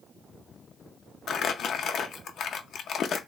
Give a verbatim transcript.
(no speech)